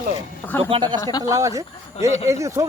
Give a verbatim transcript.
দোকানটার কাছে একটা লাউ আছে এই এই যে সব